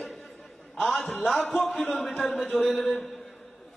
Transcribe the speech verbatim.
आज लाखों किलोमीटर में जो रेलवे